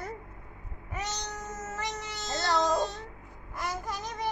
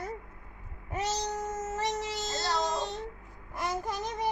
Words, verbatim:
Hello. And teddy bear.